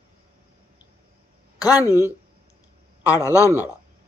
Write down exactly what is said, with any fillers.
కానీ ఆడలా అన్నాడు.